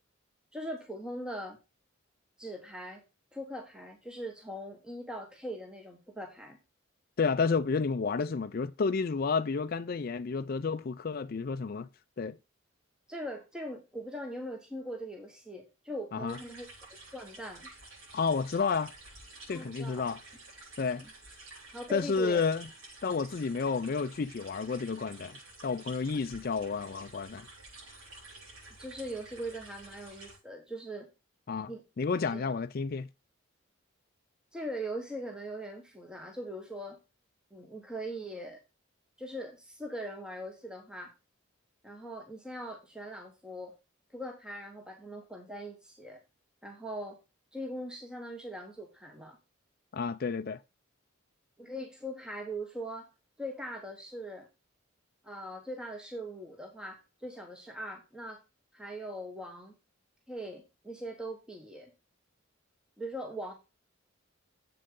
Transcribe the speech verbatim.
就是普通的纸牌扑克牌，就是从一到 K 的那种扑克牌。对啊，但是比如说你们玩的是什么？比如斗地主啊，比如说干瞪眼，比如说德州扑克，比如说什么？对这个这个我不知道你有没有听过这个游戏，就我啊哈，朋友他们会掼蛋。啊，我知道呀，这个肯定知道。对，然后斗但地主也是但我自己没有没有具体玩过这个掼蛋，但我朋友一直叫我玩玩掼蛋就是游戏规则还蛮有意思的，就是啊，你你给我讲一下，我来听听。这个游戏可能有点复杂，就比如说，你你可以就是四个人玩游戏的话，然后你先要选两副扑克牌，然后把它们混在一起，然后这一共是相当于是两组牌嘛。啊，对对对，你可以出牌，比如说最大的是，呃，最大的是五的话，最小的是二，那还有王、K 那些都比，比如说王